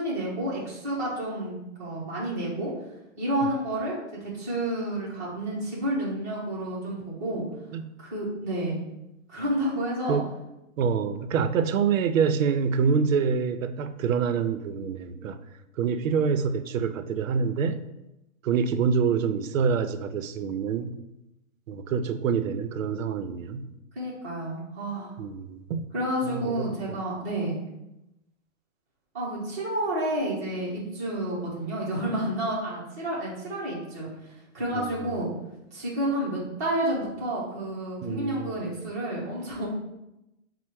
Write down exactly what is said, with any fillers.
이 내고 액수가 좀 어 많이 내고 음. 이러는 거를 이제 대출을 갚는 지불 능력으로 좀 보고 네. 그 네. 그런다고 해서 그, 어, 그 아까 처음에 얘기하신 그 문제가 딱 드러나는 부분이네요. 그러니까 돈이 필요해서 대출을 받으려 하는데 돈이 기본적으로 좀 있어야지 받을 수 있는 어, 그런 조건이 되는 그런 상황이네요. 그니까요. 아. 음, 그래 가지고 제가 네. 아 그 칠월에 이제 입주거든요. 이제 얼마 안 남았 아 칠월 예 칠월에 입주. 그래 어, 가지고 지금 한 몇 달 전부터 그 국민연금 음, 액수를 엄청